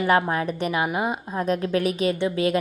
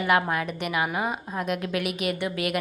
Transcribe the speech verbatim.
ಎಲ್ಲ ಮಾಡಿದ್ದೆ ನಾನು. ಹಾಗಾಗಿ ಬೆಳಿಗ್ಗೆ ಎದ್ದು ಬೇಗ